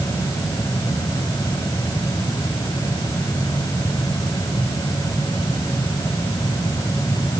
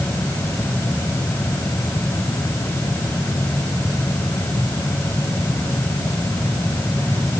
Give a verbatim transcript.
(no speech)